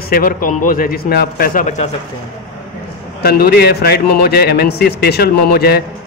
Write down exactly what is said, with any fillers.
Saver combos है जिसमें आप पैसा बचा सकते हैं। तंदूरी है, फ्राइड मोमोज है, M N C special momos है,